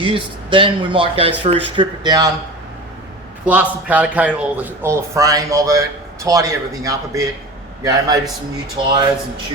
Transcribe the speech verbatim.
Used, then we might go through, strip it down, blast and powder coat all the all the frame of it, tidy everything up a bit. You know, maybe some new tyres and